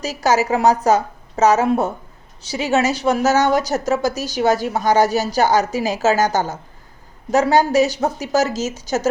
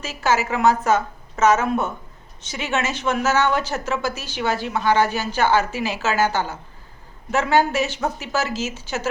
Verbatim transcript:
सांस्कृतिक कार्यक्रमाचा प्रारंभ श्री गणेश वंदना व छत्रपती शिवाजी महाराज यांच्या आरतीने करण्यात आला। दरम्यान देशभक्तीपर गीत छत्रपती